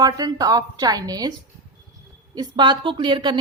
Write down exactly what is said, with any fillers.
important of Chinese, इस बात को क्लियर करने